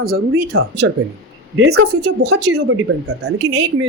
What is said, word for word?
ज़रूरी था फ्यूचर पे नहीं। डेज का फ्यूचर बहुत चीज़ों पर डिपेंड करता है, लेकिन एक